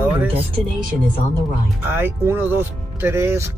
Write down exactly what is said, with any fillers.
Your destination is on the right. Hay uno, dos, tres,